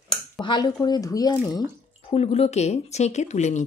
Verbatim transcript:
ভালো করে ধুয়ে আমি ফুলগুলোকে ছেঁকে তুলে নিই।